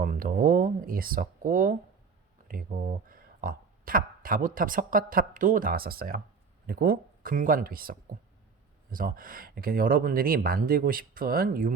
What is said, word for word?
점도 있었고, 그리고 어, 탑, 다보탑, 석가탑도 나왔었어요. 그리고 금관도 있었고. 그래서 이렇게 여러분들이 만들고 싶은 유물